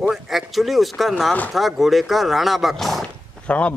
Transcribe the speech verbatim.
और एक्चुअली उसका नाम था घोड़े का राणा बक्स। राणा